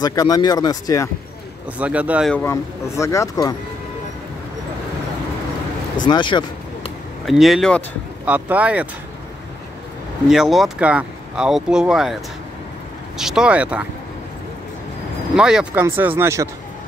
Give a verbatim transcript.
Закономерности загадаю вам загадку. Значит, не лед, а тает, не лодка, а уплывает. Что это? Ну, а я в конце, значит,